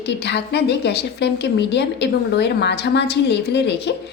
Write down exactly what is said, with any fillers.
একটি ঢাকনা দিয়ে গ্যাসের ফ্লেমকে মিডিয়াম এবং লোয়ের মাঝামাঝি লেভেলে রেখে